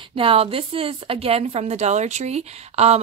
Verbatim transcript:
Now this is again from the Dollar Tree. Um,